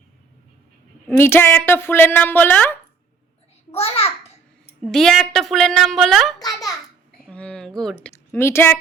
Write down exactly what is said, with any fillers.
মিঠাই একটা ফুলের নাম বলো। গোলাপ। দিয়া একটা ফুলের নাম বলো। গাঁদা। হুম, গুড। মিঠাই